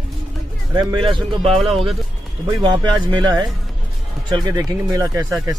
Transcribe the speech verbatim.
अरे मेला सुनकर बावला हो गया तो, तो भाई वहाँ पे आज मेला है, तो चल के देखेंगे मेला कैसा कैसा।